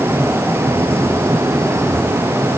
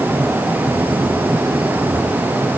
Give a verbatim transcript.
(no speech)